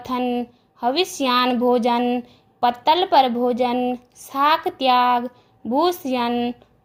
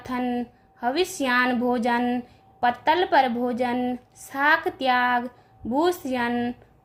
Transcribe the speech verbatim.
कथन, हविष्यान भोजन, पत्तल पर भोजन, शाक त्याग, भूस्यन,